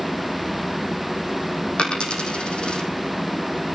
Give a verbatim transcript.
(no speech)